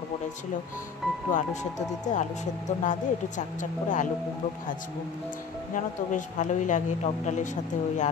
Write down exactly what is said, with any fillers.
বলেছিল একটু আলু সেদ্ধ দিতে, আলু সেদ্ধ না দিয়ে একটু চাকচাক করে আলু কুমড়ো ভাজবো। জানো তো বেশ ভালোই লাগে টক ডালের সাথে ওই